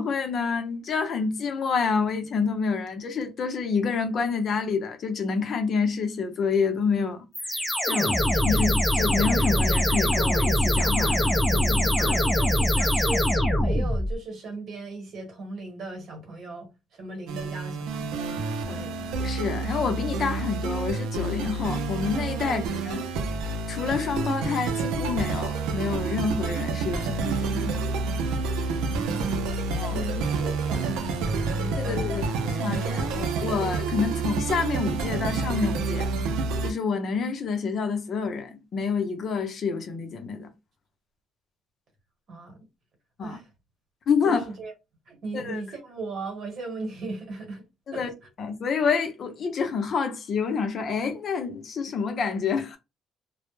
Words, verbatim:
会呢，你这样很寂寞呀。我以前都没有人，就是都是一个人关在家里的，就只能看电视、写作业，都没有，就就就没有什么人可以跟我一起讲话。没有，就是身边一些同龄的小朋友，什么邻的家的小朋友会。不是，因为我比你大很多，我是九零后，我们那一代里面，除了双胞胎，几乎没有没有任何人是有这个能力的。我可能从下面五届到上面五届，就是我能认识的学校的所有人，没有一个是有兄弟姐妹的。啊啊，就是这样。你你羡慕我，我羡慕你。是的，所以我也我一直很好奇，我想说，哎，那是什么感觉？